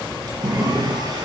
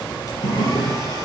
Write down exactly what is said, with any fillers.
(no speech)